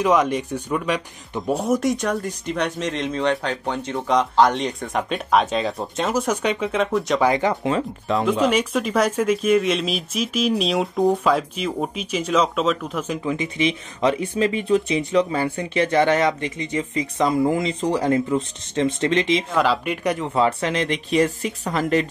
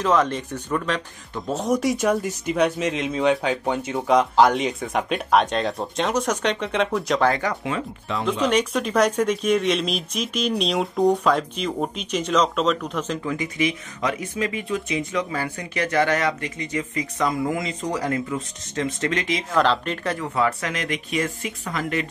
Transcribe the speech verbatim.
Early access roadmap. तो बहुत ही जल्द इस डिवाइस में Realme U I five point zero का अर्ली एक्सेस अपडेट आ जाएगा। तो चैनल को सब्सक्राइब करके रखो, जब आएगा आपको मैं बताऊंगा। दोस्तों नेक्स्ट डिवाइस है देखिए Realme G T Neo to five G O T change log October two thousand twenty three, और इसमें भी जो चेंज लॉग मेंशन किया जा रहा है आप देख लीजिए, fix some known issue and improve system stability, और अपडेट का जो वर्जन है देखिए सिक्स हंड्रेड